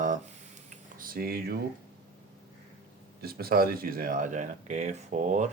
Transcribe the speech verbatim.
सी you जिसमें सारी चीज़ें आ जाए ना, के फोर